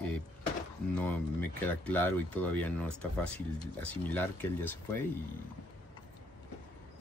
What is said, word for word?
eh, no me queda claro y todavía no está fácil asimilar que él ya se fue y